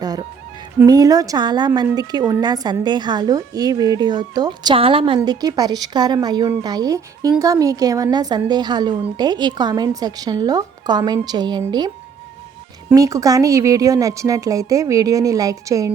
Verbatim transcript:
ఉంటారు. మీలో చాలామందికి ఉన్న సందేహాలు ఈ వీడియోతో చాలామందికి పరిష్కారం అయి ఉంటాయి. ఇంకా మీకు ఏమన్నా సందేహాలు ఉంటే ఈ కామెంట్ సెక్షన్లో కామెంట్ చేయండి. మీకు కానీ ఈ వీడియో నచ్చినట్లయితే వీడియోని లైక్ చేయండి.